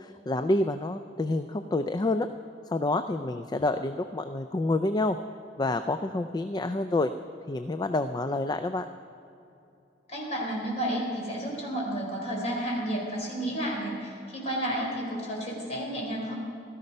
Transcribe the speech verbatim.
giảm đi và nó tình hình không tồi tệ hơn á, sau đó thì mình sẽ đợi đến lúc mọi người cùng ngồi với nhau và có cái không khí nhã hơn rồi thì mới bắt đầu mở lời lại đó bạn. Cách bạn làm như vậy ấy, thì sẽ giúp cho mọi người có thời gian hạ nhiệt và suy nghĩ lại này. Khi quay lại ấy, thì cuộc trò chuyện sẽ nhẹ nhàng hơn.